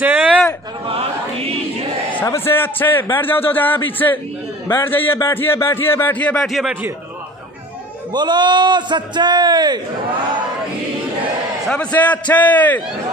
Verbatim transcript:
सबसे अच्छे। बैठ जाओ जो जहाँ बीच से बैठ जाइए, बैठिए बैठिए बैठिए बैठिए बैठिए। बोलो सच्चे सबसे अच्छे।